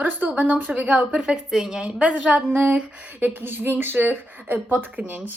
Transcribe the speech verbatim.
po prostu będą przebiegały perfekcyjnie, bez żadnych jakichś większych potknięć.